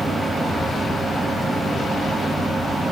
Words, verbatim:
(no speech)